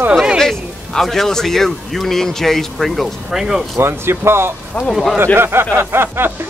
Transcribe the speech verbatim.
Oh. Look at this. How Such jealous are you? Union J's Pringles. Pringles. Once you pop. Oh my God.